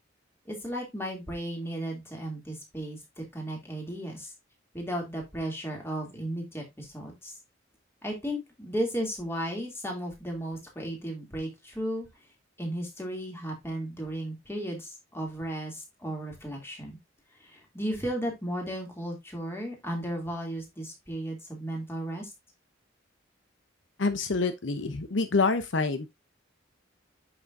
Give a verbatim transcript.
It's like my brain needed to empty space to connect ideas without the pressure of immediate results. I think this is why some of the most creative breakthrough in history happened during periods of rest or reflection. Do you feel that modern culture undervalues these periods of mental rest? Absolutely. We glorify